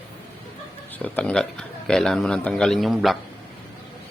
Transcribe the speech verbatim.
So tanggal, kailangan mo nang tanggalin yung block